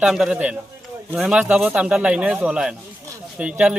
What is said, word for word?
টাইমটারে দেয় না, নয় মাস যাবত আমরা লাইনে জল আয় না। এইটার